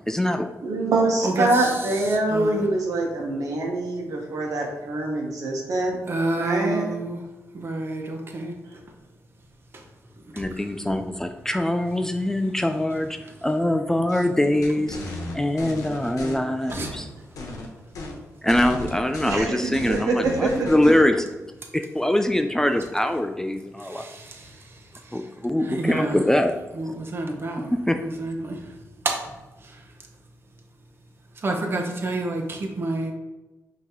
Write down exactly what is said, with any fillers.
Isn't that Well, Scottsdale, he was like a Manny before that term existed, right? Oh, right, okay. And the theme song was like, Charles in charge of our days and our lives. And I, I don't know, I was just singing it, and I'm like, what are the lyrics? Why was he in charge of our days and our lives? Who, who, who came up with that? What was that about? Exactly. So I forgot to tell you, I keep my